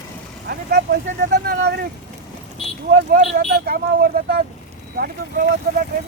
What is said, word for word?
आणि काय पैसे देतात ना नागरिक, दिवसभर जातात कामावर, जातात गाडीतून प्रवास करतात, ट्रेन